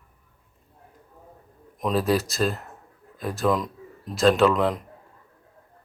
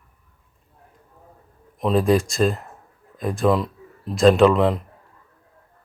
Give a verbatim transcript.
উনি দেখছে একজন জেন্টলম্যান